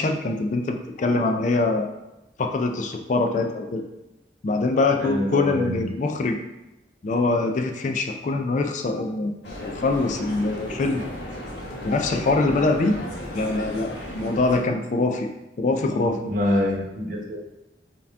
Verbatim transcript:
كانت البنت بتتكلم عن هي فقدت الصفارة بتاعتها وكده. بعدين بقى كون كون إن المخرج اللي هو ديفيد فينشر كون انه يخسر انه يخلص الفيلم بنفس الحوار اللي بدأ بيه. لا لا لا، الموضوع ده كان خرافي خرافي خرافي. ما